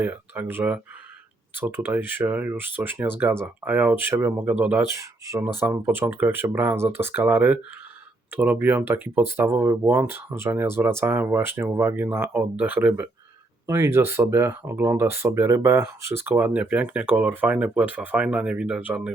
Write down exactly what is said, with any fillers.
Także co tutaj się już coś nie zgadza. A ja od siebie mogę dodać, że na samym początku, jak się brałem za te skalary, to robiłem taki podstawowy błąd, że nie zwracałem właśnie uwagi na oddech ryby. No i idziesz sobie, oglądasz sobie rybę, wszystko ładnie, pięknie, kolor fajny, płetwa fajna, nie widać żadnych